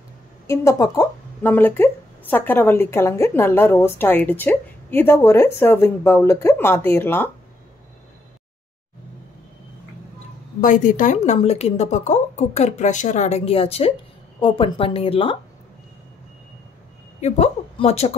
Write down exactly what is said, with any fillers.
இந்த பக்கம் நம்மளுக்கு சக்கரவள்ளி கிழங்கு நல்லா ரோஸ்ட் ஆயிடுச்சு. இதை ஒரு சர்விங் பவுலுக்கு மாற்றிடலாம். பை தி டைம் நம்மளுக்கு இந்த பக்கம் குக்கர் ப்ரெஷர் அடங்கியாச்சு. ஓப்பன் பண்ணிடலாம். இப்போ மொச்ச